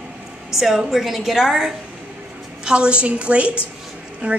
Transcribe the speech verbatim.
So we're going to get our polishing plate, and we're